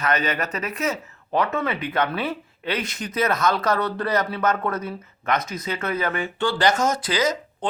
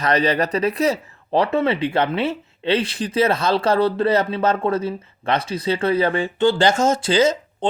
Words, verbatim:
ছায়া জায়গাতে রেখে অটোমেটিক আপনি এই শীতের হালকা রোদ্রে আপনি বার করে দিন, গাছটি সেট হয়ে যাবে। তো দেখা হচ্ছে